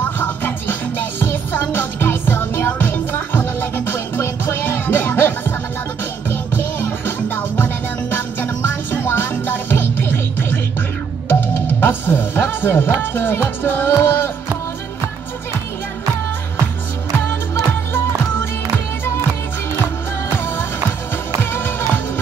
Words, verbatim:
허까지 내 시선 오직 있어 your lips 오늘 내가 queen queen queen 내 앞에서만 너도 king king king 나 원하는 남자는 많지만 너를 pick pick pick pick 박수 박수 박수 박수